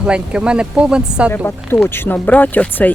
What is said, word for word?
Гленьке, у мене повен садок. Треба точно брати оцей